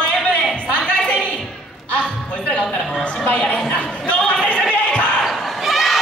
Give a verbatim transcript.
やっぱね、さんかいせんに、あ、こいつらがおったらもう心配やねんな。どうも